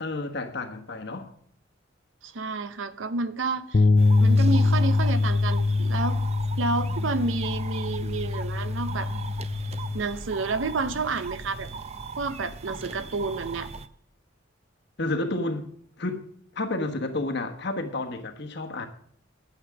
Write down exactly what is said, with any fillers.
เออแตกต่างกันไปเนาะใช่ค่ะก็มันก็มันก็มีข้อดีข้อเสียต่างกันแล้วแล้วพี่บอลมีมีมีหรือว่านอกแบบหนังสือแล้วพี่บอลชอบอ่านไหมคะแบบพวกแบบหนังสือการ์ตูนแบบเนี้ยหนังสือการ์ตูนคือถ้าเป็นหนังสือการ์ตูนอะถ้าเป็นตอนเด็กอะพี่ชอบอ่าน